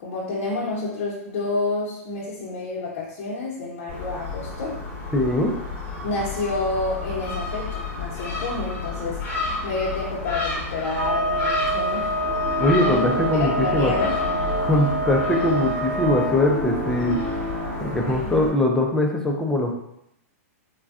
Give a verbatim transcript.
Como tenemos nosotros dos meses y medio de vacaciones, de mayo a agosto, Sí. nació en esa fecha, nació en junio, entonces me dio tiempo para recuperarme y todo. Oye, contaste con Me la muchísima, planeé. contaste con muchísima suerte, sí. Porque justo los dos meses son como los